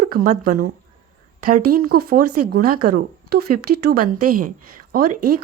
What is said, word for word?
मूर्ख मत बनो। थर्टीन को फोर से गुणा करो तो फिफ्टी टू बनते हैं और एक